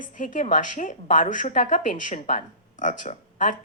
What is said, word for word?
থেকে মাসে বারোশো টাকা পেনশন পান। আচ্ছা। আর